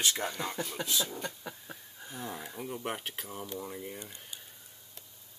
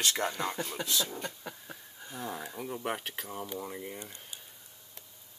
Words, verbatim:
just got knocked loose. Alright, we'll go back to COM one again.